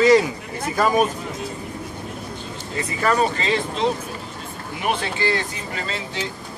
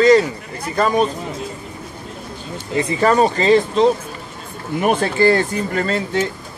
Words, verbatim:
Bien, exijamos, exijamos que esto no se quede simplemente